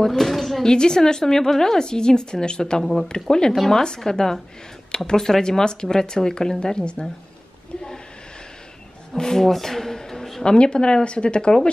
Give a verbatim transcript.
Вот. Единственное, что мне понравилось, единственное, что там было прикольно, это маска, да. А просто ради маски брать целый календарь, не знаю. Вот. А мне понравилась вот эта коробочка.